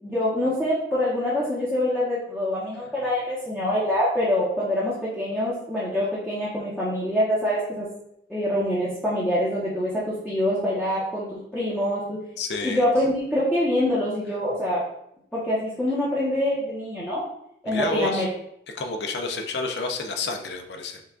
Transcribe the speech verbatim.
Yo no sé, por alguna razón yo sé bailar de todo. A mí nunca nadie me enseñó a bailar, pero cuando éramos pequeños, bueno, yo pequeña con mi familia, ya sabes que esas eh, reuniones familiares donde tú ves a tus tíos bailar con tus primos, tu- y yo Sí, aprendí, creo que viéndolos, y yo, o sea, porque así es como uno aprende de niño, ¿no? En mirá vos, Latinoamérica. es como que ya, los, ya lo llevas en la sangre, me parece.